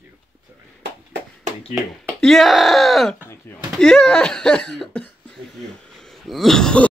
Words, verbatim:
Thank you. Sorry. Thank you. Thank you. Yeah! Thank you. Yeah! Thank you. Thank you.